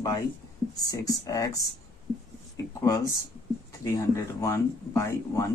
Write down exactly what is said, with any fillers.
by six x equals three hundred one by one